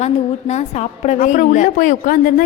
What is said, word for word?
உட்காந்து ஊட்டினா சாப்பிடவே. அப்புறம் உள்ளே போய் உட்காந்துருந்தா